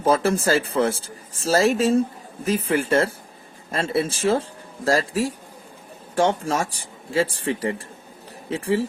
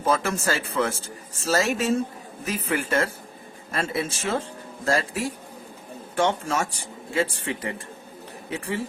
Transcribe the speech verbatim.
bottom side first. Slide in the filter and ensure that the top notch gets fitted. It will